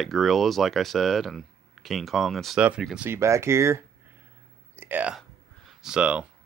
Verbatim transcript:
gorillas, like I said, and King Kong and stuff. And you can see back here, yeah. So